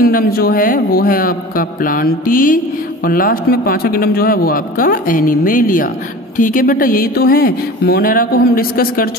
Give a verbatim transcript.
Kingdom जो है वो है आपका प्लांटी और लास्ट में पांचवा किंगडम जो है वो आपका एनिमेलिया। ठीक है बेटा, यही तो है। मोनेरा को हम डिस्कस कर